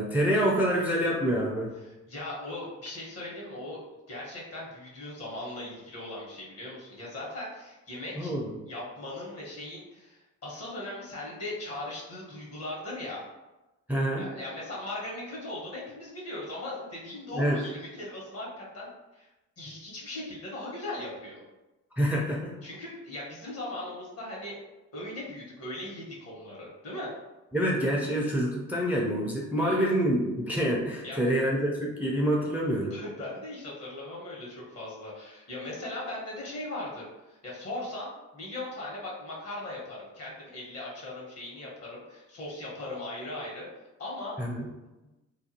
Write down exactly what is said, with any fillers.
Tereyağı o kadar güzel yapmıyor abi. Ya o bir şey söyleyeyim mi? O gerçekten büyüdüğün zamanla ilgili olan bir şey biliyor musun? Ya zaten yemek Hmm. yapmanın ve şeyin asıl önemi sende çağrıştığı duygulardır ya. Hı hı. Ya, ya mesela margarinin kötü olduğunu hepimiz biliyoruz ama dediğin doğru. Evet. İrmik helvasını hakikaten ilginç bir şekilde daha güzel yapıyor. Çünkü ya bizim zamanımızda hani öyle büyüdük, öyle yedik onları, değil mi? Evet, gerçi evet, çocukluktan gelme. Biz hep Evet. margarin yedik yani. Ya Tereyağıyla çok yediğimi hatırlamıyorum. ben de hiç hatırlamam öyle çok fazla. Ya mesela bende de şey vardır. Ya sorsan milyon tane bak makarna yaparım. Kendim elle açarım, şeyini yaparım. Sos yaparım ayrı ayrı. Ama Hı hı.